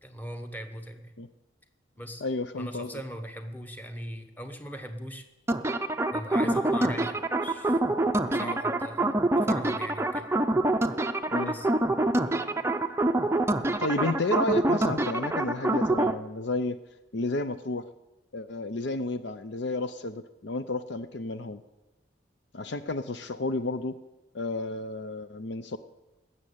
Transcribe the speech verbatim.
لان هو متعب متعب يعني. بس ايوه انا فهمت شخصيا قصدك. ما بحبوش يعني، او مش ما بحبوش، ببقى عايز اطلع رايق، مش مش هقعد حتى اتفرج يعني وكده. بس طيب انت ايه رايك مثلا في الاماكن الهاديه زي زي اللي زي مطروح، آه، اللي زي نويبع، اللي زي راس سدر، لو انت رحت اماكن منهم؟ عشان كانت رشحوا لي برضو آه، من